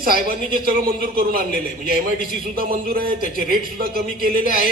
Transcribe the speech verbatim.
साहेबांनी जे सगळं मंजूर करून आणलेलं आहे, म्हणजे एमआयडीसी सुद्धा मंजूर आहे, त्याचे रेट सुद्धा कमी केलेले आहेत.